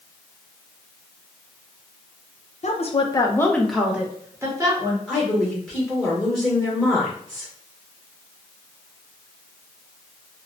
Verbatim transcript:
That was what that woman called it, the fat one. I believe people are losing their minds.